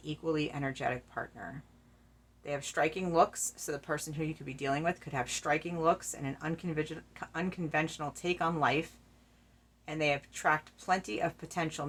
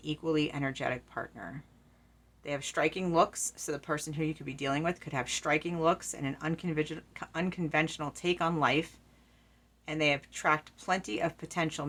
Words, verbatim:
equally energetic partner. They have striking looks, so the person who you could be dealing with could have striking looks and an unconventional, unconventional take on life. And they have tracked plenty of potential